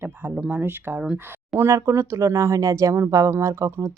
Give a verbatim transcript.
একটা ভালো মানুষ, কারণ ওনার কোনো তুলনা হয় না। যেমন বাবা মার কখনো